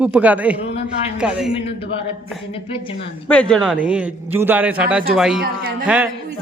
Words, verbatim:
ਪੁੱਪ ਕਰ ਦੇ ਮੈਨੂੰ ਦੁਬਾਰਾ ਕਿਸੇ ਨੇ ਭੇਜਣਾ ਨਹੀਂ ਭੇਜਣਾ ਨਹੀਂ ਜੂਦਾਰੇ ਸਾਡਾ ਜਵਾਈ ਹੈ।